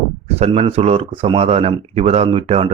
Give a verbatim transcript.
സന്മനസ്സുള്ളവർക്ക് സമാധാനം ഇരുപതാം നൂറ്റാണ്ട്